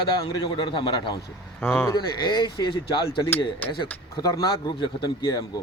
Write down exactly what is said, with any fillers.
अंग्रेजों को डर था मराठाओं से, अंग्रेजों ने ऐसी ऐसी चाल चली है, ऐसे खतरनाक रूप से खत्म किया है हमको।